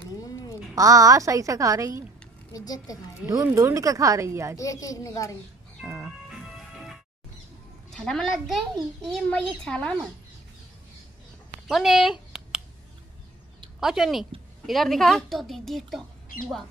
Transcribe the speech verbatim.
हाँ आज सही से खा रही है, इज्जत से खा रही है, ढूंढ ढूंढ के खा रही है आज, एक एक निकाल रही। हाँ छाला में लग गई ये मैं ये छाला में कोने ओ चुन्नी इधर दिखा तो दे दे तो बुआ